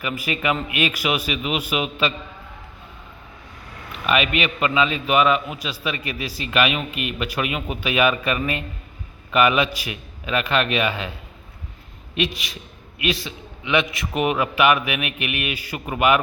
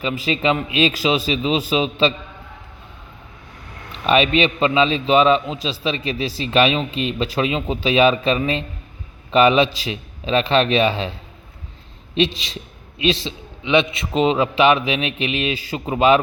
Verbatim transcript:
कम से कम सौ से दो सौ तक आई वी एफ प्रणाली द्वारा उच्च स्तर के देसी गायों की बछड़ियों को तैयार करने का लक्ष्य रखा गया है। इस इस लक्ष्य को रफ्तार देने के लिए शुक्रवार